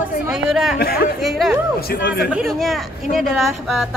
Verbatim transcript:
Ya Yura, ya Yura. Sepertinya ini adalah uh,